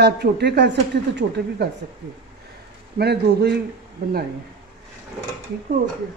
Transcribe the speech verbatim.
आप छोटे कर सकते तो छोटे भी कर सकते हो। मैंने दो दो ही बनाए हैं। ठीक हो गया।